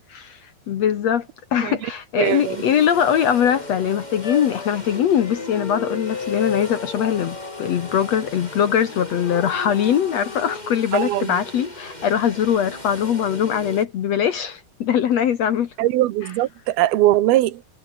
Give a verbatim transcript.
بالظبط. قولي قولي اللغة قوي أمرها سهل، محتاجين احنا محتاجين، بصي أنا بقعد أقول لنفسي دايما أنا عايزة أبقى شبه ال- البلوجر البلوجرز والرحالين، عارفة كل بلد اه تبعت لي أروح أزور وأرفع لهم وأعمل لهم إعلانات ببلاش. ده اللي أنا عايزة أعمله. ايوه بالظبط. أه، والله